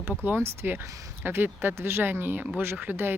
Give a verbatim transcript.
поклонстві, від движенні Божих людей.